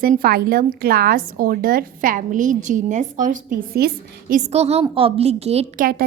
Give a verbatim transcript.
phylum, class, order, family, genus और species, इसको हम ऑब्लिगेट कैटेगरी